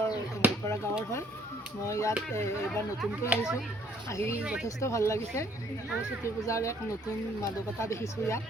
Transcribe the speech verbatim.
মোৰপাৰা গাঁৱৰ হয়। মই ইয়াত এইবাৰ নতুনকৈ আহিছোঁ, আহি যথেষ্ট ভাল লাগিছে। সৰস্বতী পূজাৰ এক নতুন মাদকতা দেখিছোঁ ইয়াত।